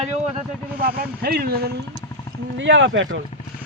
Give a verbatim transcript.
જેવો થતો કે બાપરાને થઈ રહ્યું લઈ આવા પેટ્રોલ